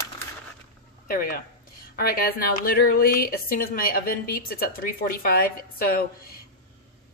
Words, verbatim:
There we go. All right, guys, now literally as soon as my oven beeps, it's at three forty-five. So